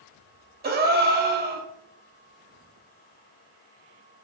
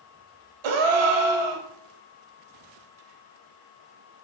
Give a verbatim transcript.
(no speech)